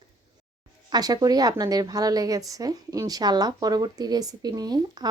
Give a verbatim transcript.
আশা করি আপনাদের ভালো লেগেছে। ইনশাআল্লাহ পরবর্তী রেসিপি নিয়ে